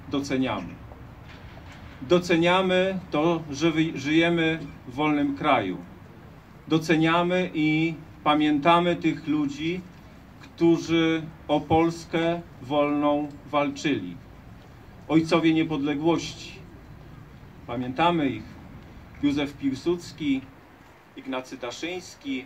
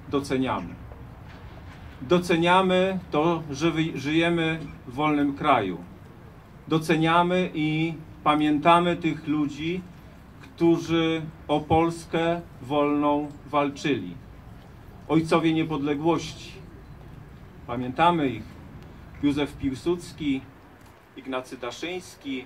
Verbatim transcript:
doceniamy. Doceniamy to, że żyjemy w wolnym kraju. Doceniamy i pamiętamy tych ludzi, którzy o Polskę wolną walczyli. Ojcowie niepodległości. Pamiętamy ich. Józef Piłsudski, Ignacy Daszyński,